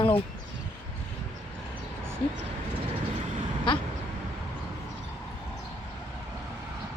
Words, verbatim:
ลุงฮะ